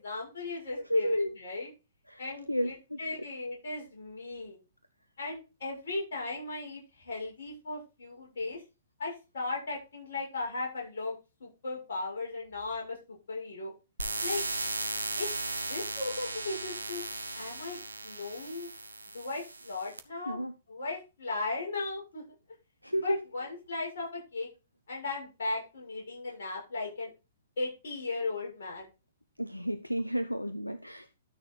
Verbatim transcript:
example you just given, right? And Yes. literally, it is me. And every time I eat healthy for a few days, I start acting like I have unlocked superpowers and now I'm a superhero. Like, is this what motivation do? Am I glowing? Do I float now? Do I fly now? But one slice of a cake and I'm back to needing a nap like an eighty year old man. eighty year old man.